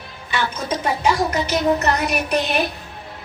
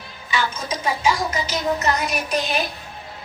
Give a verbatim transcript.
आपको तो पता होगा कि वो कहाँ रहते हैं।